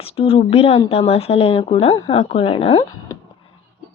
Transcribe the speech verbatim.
Next ರುಬ್ಬಿರೋ ಅಂಥ ಮಸಾಲೆನೂ ಕೂಡ ಹಾಕ್ಕೊಳ್ಳೋಣ.